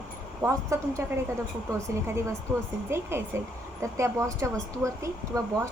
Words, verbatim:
बॉसचा तुमच्याकडे एखादा फोटो असेल, एखादी वस्तू असेल, जे काही असेल, तर त्या बॉसच्या वस्तूवरती किंवा बॉस